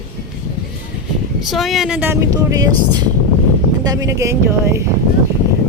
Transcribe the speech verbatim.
So, ayan, ang daming tourist. Ang dami nag-enjoy.